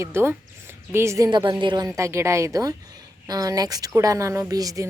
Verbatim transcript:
ಇದ್ದು ಬೀಜದಿಂದ ಬಂದಿರುವಂಥ ಗಿಡ ಇದು. ನೆಕ್ಸ್ಟ್ ಕೂಡ ನಾನು ಬೀಜದಿಂದ